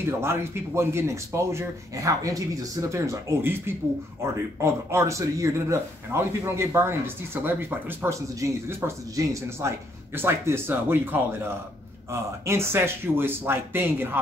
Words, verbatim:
that a lot of these people wasn't getting exposure, and how M T V just sit up there and is like, oh, these people are the are the artists of the year, da, da, da. And all these people don't get burned, and just these celebrities like, oh, this person's a genius, this person's a genius, and it's like it's like this uh, what do you call it, uh, uh, incestuous like thing in Hollywood.